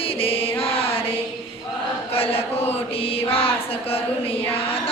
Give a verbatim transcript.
दे हारे, अक्कलकोटी वास करून या